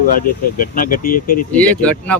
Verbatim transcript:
આજે ઘટના ઘટી એ કરી એ ઘટના